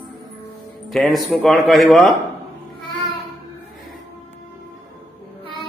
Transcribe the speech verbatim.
friends को कौन कहबो